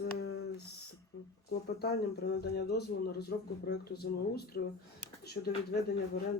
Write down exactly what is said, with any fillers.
з клопотанням про надання дозволу на розробку проєкту землеустрою щодо відведення в оренду